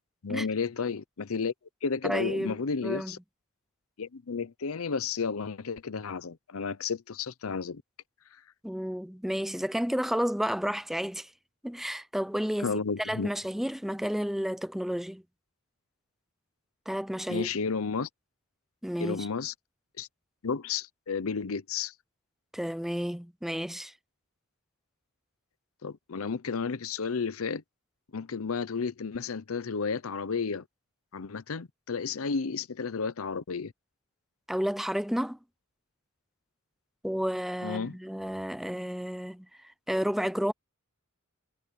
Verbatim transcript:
نعمل إيه طيب؟ ما تقلقيش، كده كده طيب. المفروض اللي يخسر يعزم التاني، بس يلا أنا كده كده هعزم، أنا كسبت خسرت هعزم. مم، ماشي، اذا كان كده خلاص بقى براحتي عادي. طب قولي يا سيدي، خلاص. ثلاث مشاهير في مجال التكنولوجيا. ثلاث مشاهير. ماشي، إيلون ماسك. إيلون ماشي. ماسك، ستيف جوبز، آه، بيل جيتس. تمام ماشي. طب ما أنا ممكن أقول لك السؤال اللي فات، ممكن بقى تقولي مثلا ثلاث روايات عربية عامة، تلاقي اسم أي اسم ثلاث روايات عربية. اولاد حارتنا، و مم. آه، آه، ربع جرام،